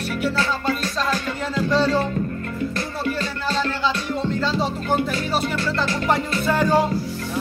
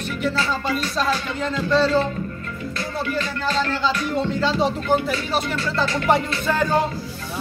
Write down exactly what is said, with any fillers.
Si quieres las palizas al que viene, pero tú no tienes nada negativo. Mirando tu contenido siempre te acompaña un cero.